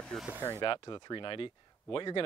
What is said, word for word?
you're comparing that to the three ninety, what you're going